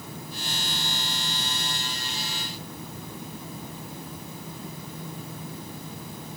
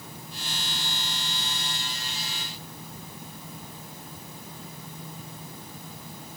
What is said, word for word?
(no speech)